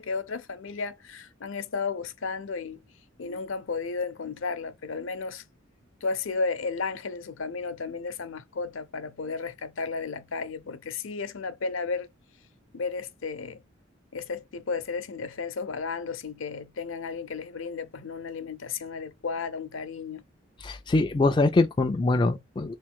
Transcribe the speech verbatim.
que otra familia han estado buscando y, y nunca han podido encontrarla, pero al menos tú has sido el ángel en su camino también de esa mascota para poder rescatarla de la calle, porque sí es una pena ver, ver este, este tipo de seres indefensos vagando sin que tengan alguien que les brinde pues no una alimentación adecuada, un cariño. Sí, vos sabés que con, bueno,